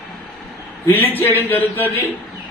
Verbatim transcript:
Release చేయడం జరుగుతుంది.